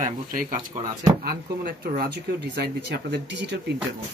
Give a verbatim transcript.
Embroidery কাজ করা আছে, আনকমন একটা রাজকীয় ডিজাইন দিচ্ছি আপনাদের ডিজিটাল প্রিন্টের মধ্যে।